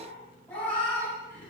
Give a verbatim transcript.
(no speech)